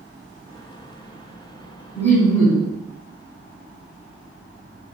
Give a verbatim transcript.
Oui, oui.